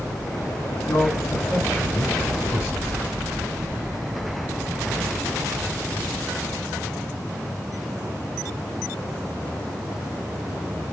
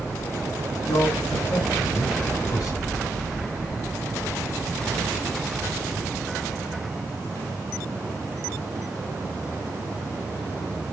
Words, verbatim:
No.